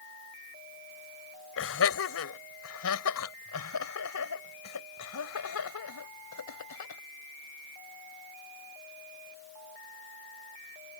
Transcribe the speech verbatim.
(no speech)